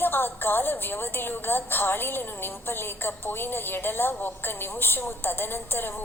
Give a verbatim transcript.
ఆ కాల వ్యవధిలోగా ఖాళీలను నింపలేకపోయిన ఎడల ఒక్క నిమిషము తదనంతరము